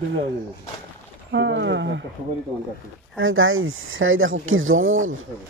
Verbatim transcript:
হ্যাঁ গাইস এই দেখো কি জঙ্গল।